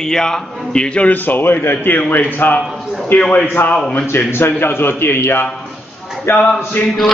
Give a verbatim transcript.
压，也就是所谓的电位差。电位差我们简称叫做电压，要让新都